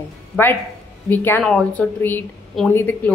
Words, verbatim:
But we can also treat only the clothes.